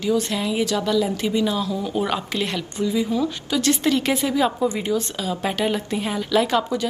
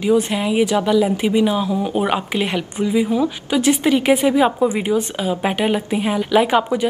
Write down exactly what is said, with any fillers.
Videos हैं ये ज़्यादा लेंथी भी ना हों और आपके लिए हेल्पफुल भी हों। तो जिस तरीके से भी आपको वीडियोस बेटर लगती हैं, लाइक आपको